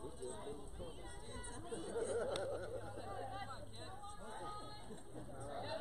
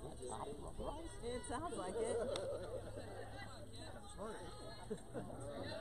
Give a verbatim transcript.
It sounds like it.